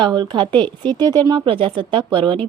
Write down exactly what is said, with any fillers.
રાહુલ ખાતે સિત્યોતેરમાં પ્રજાસત્તાક પર્વની